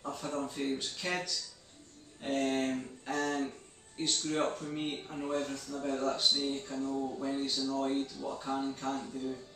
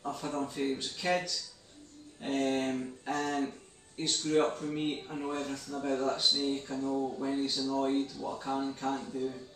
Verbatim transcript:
I've had him since he was a kid, um, and he's grew up with me. I know everything about that snake. I know when he's annoyed, what I can and can't do.